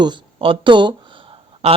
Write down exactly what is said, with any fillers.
অর্থ